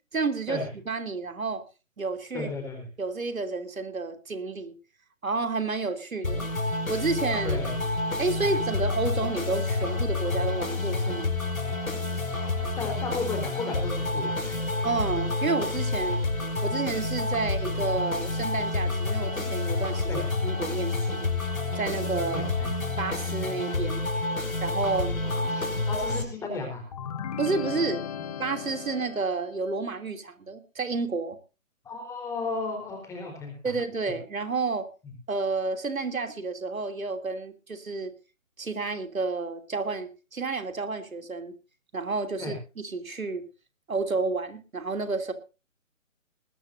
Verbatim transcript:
这样子就启发你，然后有去对对对有这一个人生的经历，然后还蛮有趣的。我之前，哎，所以整个欧洲你都全部的国家都玩过是吗？但但会不会不敢说出？嗯，因为我之前我之前是在一个圣诞假期，因为我之前有段时间在英国念书，在那个巴斯那边，然后巴斯是西班牙吗？不是不是。巴斯是那个有罗马浴场的，在英国。哦 ，OK OK。对对对，然后呃，圣诞假期的时候也有跟就是其他一个交换，其他两个交换学生，然后就是一起去欧洲玩，然后那个时候